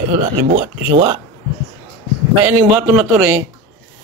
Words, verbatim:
Wala, libuat, kasuwa. May aning bato na to eh.